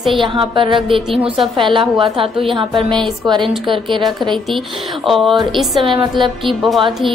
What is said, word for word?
से यहाँ पर रख देती हूँ। सब फैला हुआ था तो यहाँ पर मैं इसको अरेंज करके रख रही थी और इस समय मतलब कि बहुत ही